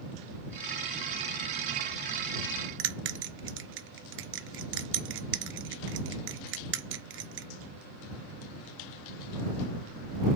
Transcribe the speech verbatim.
(no speech)